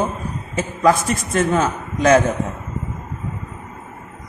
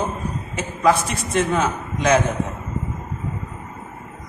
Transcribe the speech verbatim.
एक plastic stage में लाया जाता है।